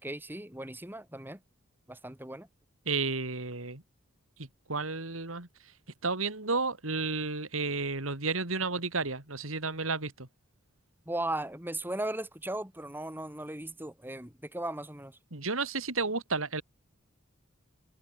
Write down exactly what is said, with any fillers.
Ok, sí, buenísima también. Bastante buena. Eh, ¿y cuál más? He estado viendo l- eh, los diarios de una boticaria. No sé si también la has visto. Buah, me suena haberla escuchado, pero no, no, no la he visto. Eh, ¿de qué va más o menos? Yo no sé si te gusta la,